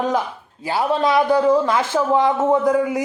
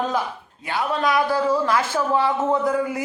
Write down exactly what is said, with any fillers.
ಅಲ್ಲ. ಯಾವನಾದರೂ ನಾಶವಾಗುವುದರಲ್ಲಿ